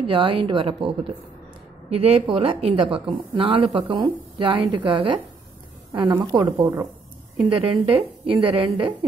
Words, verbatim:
Joint வரப்போகுது. இதே போல் இந்த பக்கமும் நாலு பக்கமும் ஜாயிண்ட்டுக்காக நம்ம கோடு போடுறோம். இந்த ரெண்டு இந்த ரெண்டு